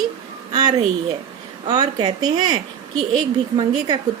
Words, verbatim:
आ रही है और कहते हैं कि एक भिखमंगे का कुत्ता